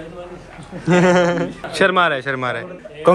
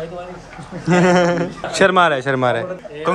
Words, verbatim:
शर्मा रहा है शर्मा रहा है